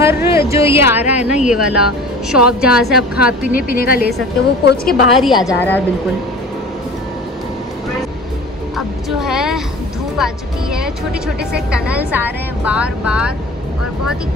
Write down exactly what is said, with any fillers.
और जो ये आ रहा है ना ये वाला शॉप जहाँ से आप खा पीने पीने का ले सकते हो, वो कोच के बाहर ही आ जा रहा है बिल्कुल। अब जो है धूप आ चुकी है, छोटे छोटे से टनल्स आ रहे हैं बार बार और बहुत ही